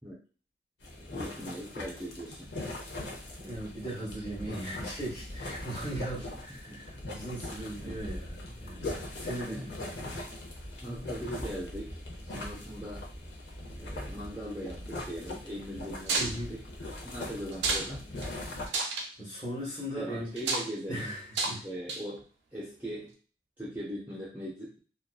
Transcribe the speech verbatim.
Evet. Onları tercih ediyorsun. Yani bir de hazır yemeği şey, mangal uzun sürebiliyor ya. Senedim. Anıtlarımızı geldik. Sonrasında mangal da yaptık diyelim. Eğmirliğine gittik. Hatırladan sonra. Sonrasında... Evet, şeyle gezelim. ee, o eski Türkiye Büyük Millet Meclisi